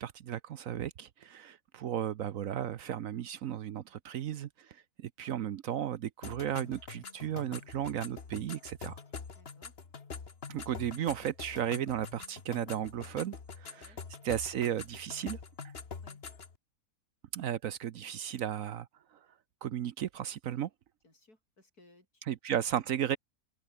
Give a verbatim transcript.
partie de vacances avec pour, heu, bah, voilà, faire ma mission dans une entreprise et puis en même temps, heu, découvrir une autre culture, une autre langue, un autre pays et cetera. Donc au début, en fait, je suis arrivé dans la partie Canada anglophone. C'était assez, heu, difficile, Ouais, heu, parce que difficile à communiquer principalement bien sûr, parce que tu et puis à s'intégrer.